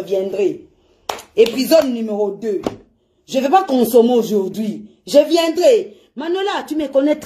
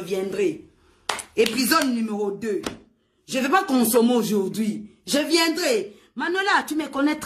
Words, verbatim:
viendrai. Épisode numéro deux. Je ne vais pas consommer aujourd'hui. Je viendrai. Manola, tu me connais